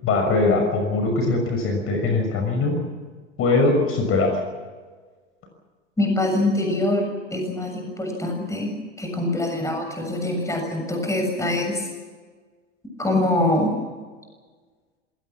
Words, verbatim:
barrera o muro que se me presente en el camino, puedo superarlo. Mi paz interior es más importante que complacer a otros. Oye, mira, siento que esta es como